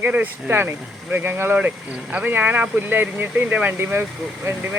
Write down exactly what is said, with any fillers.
ഭയങ്കര ഇഷ്ടമാണ് മൃഗങ്ങളോട്. അപ്പൊ ഞാൻ ആ പുല്ലരിഞ്ഞിട്ട് എന്റെ വണ്ടിമേ വെക്കും. വണ്ടിമേ